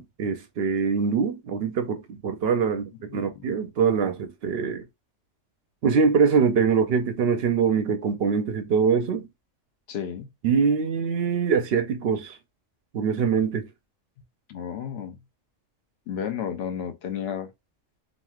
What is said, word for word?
este, hindú, ahorita por, por toda la tecnología, todas las, este, pues sí, empresas de tecnología que están haciendo microcomponentes y todo eso, Sí. y asiáticos, curiosamente. Oh, bueno, no, no tenía